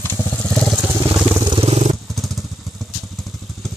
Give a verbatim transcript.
(no speech)